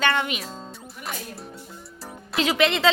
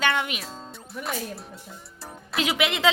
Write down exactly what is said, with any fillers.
દાણો વીણ બીજું પેજી